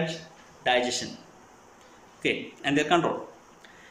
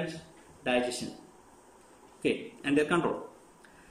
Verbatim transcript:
digestion, okay, and their control.